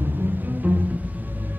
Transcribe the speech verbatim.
(no speech)